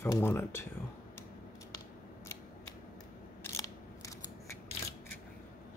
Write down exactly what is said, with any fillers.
if I wanted to.